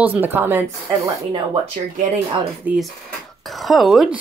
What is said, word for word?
in the comments and let me know what you're getting out of these codes.